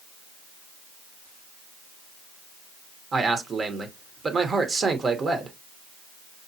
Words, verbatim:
I asked lamely, but my heart sank like lead.